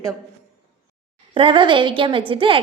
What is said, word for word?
റവ വേവിക്കാൻ വെച്ചിട്ട്